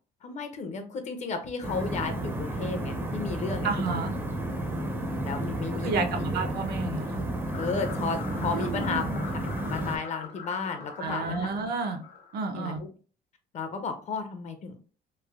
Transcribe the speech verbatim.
ทำไมถึงเนี่ย คือจริง ๆ อะพี่เขาย้ายมาอยู่กรุงเทพไง ที่มีเรื่องออะฮะ ะ แล้วมันไม่มก็คี ือย้ายกลับมาบ้านพ่อแม่ งี้เหรอ? เออ ชอ พอมีปัญหาปุ๊บ อะ มาตายรังที่บ้าน แล้วก็อา มาปัญหา ทีเอ นี้ปุ๊บ เราก็บอกพ่อ "ทำไมถึง"